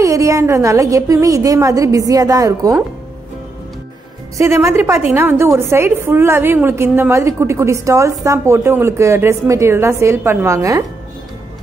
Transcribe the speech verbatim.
ஏரியான்றதுனால எப்பயுமே இதே மாதிரி பிஸியா தான் இருக்கும். ஸோ இதே மாதிரி பார்த்தீங்கன்னா வந்து ஒரு சைடு ஃபுல்லாகவே உங்களுக்கு இந்த மாதிரி குட்டி குட்டி ஸ்டால்ஸ் தான் போட்டு உங்களுக்கு ட்ரெஸ் மெட்டீரியல் தான் சேல் பண்ணுவாங்க.